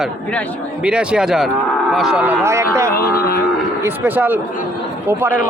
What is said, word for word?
বিরাশি হাজার মাশাআল্লাহ। ভাই একটা স্পেশাল ওপারের